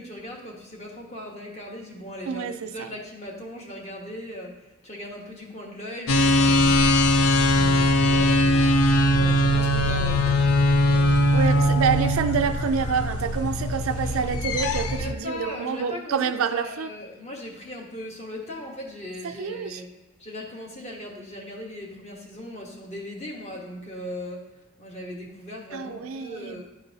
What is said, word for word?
Tu regardes quand tu sais pas trop quoi regarder, tu dis bon allez, ouais, j'ai un là qui m'attend, je vais regarder, euh, tu regardes un peu du coin de l'œil. Ouais, bah, les fans de la première heure, hein, t'as commencé quand ça passait à la télé, puis après tu te dis au bout d'un moment, on va quand même voir la fin. Euh, moi j'ai pris un peu sur le tard en fait, j'ai j'avais recommencé, j'ai regardé les premières saisons sur D V D moi, donc euh, moi j'avais découvert vraiment ah ouais. euh,